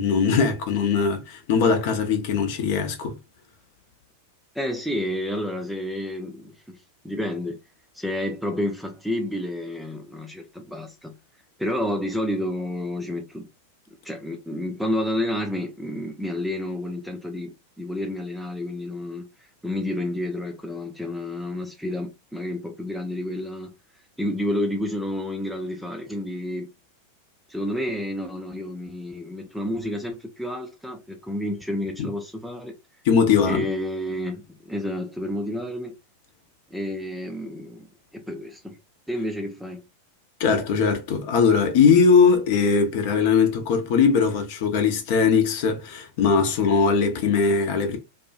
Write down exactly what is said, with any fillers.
non, ecco, non, non vado a casa finché non ci riesco. Eh sì, allora se dipende, se è proprio infattibile, una certa basta. Però di solito ci metto, cioè mi- mi- quando vado ad allenarmi m- mi alleno con l'intento di, di volermi allenare, quindi non, non mi tiro indietro, ecco, davanti a una, una sfida magari un po' più grande di quella, di, di quello di cui sono in grado di fare. Quindi secondo me no, no, io mi metto una musica sempre più alta per convincermi che ce la posso fare. Più motivante. E- esatto, per motivarmi. E, e poi questo. Te invece che fai? Certo, certo. Allora, io eh, per allenamento a corpo libero faccio calisthenics, ma sono alle prime, alle pri-